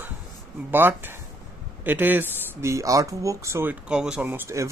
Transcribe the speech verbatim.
but it is the art book, so it covers almost everything.